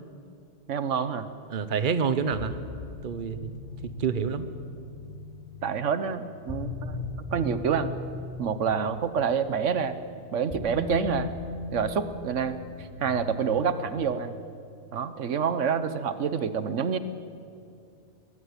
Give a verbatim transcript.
Thấy không ngon hả? À, thầy thấy ngon chỗ nào ta? Tôi chưa, chưa hiểu lắm. Tại hết á có nhiều kiểu ăn. Một là Phúc có thể bẻ ra, bẻ chỉ bẻ bánh tráng ra rồi xúc rồi ăn. Hai là cầm cái đũa gấp thẳng vô ăn. Đó thì cái món này đó nó sẽ hợp với cái việc là mình nhấm nháp.